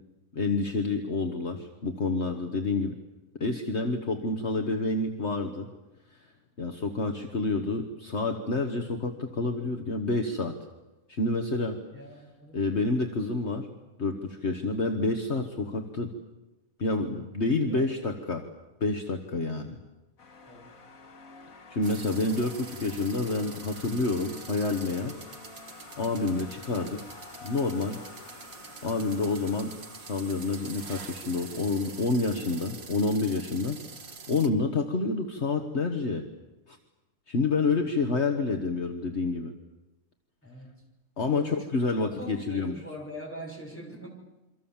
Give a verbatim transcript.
endişeli oldular bu konularda. Dediğim gibi eskiden bir toplumsal ebeveynlik vardı. Ya sokağa çıkılıyordu. Saatlerce sokakta kalabiliyorduk. Yani beş saat. Şimdi mesela e, benim de kızım var. dört buçuk yaşında. Ben beş saat sokakta, ya değil beş dakika. beş dakika yani. Şimdi mesela benim dört buçuk yaşında, ben hatırlıyorum hayal meyal. Abimle çıkardık. Normal. Abim de o zaman sallıyorum ne, ne kaç yaşında, on yaşında, on on bir yaşında. Onunla takılıyorduk saatlerce. Şimdi ben öyle bir şey hayal bile edemiyorum dediğin gibi. Evet. Ama çok güzel vakit geçiriyormuş. Ben şaşırdım.